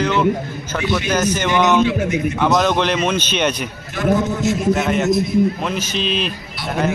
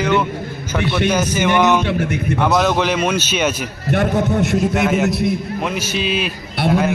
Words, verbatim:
shot করতে আসছে এবং আবারও গোলে মুন্সি আছে, দেখা যাচ্ছে মুন্সি দেখা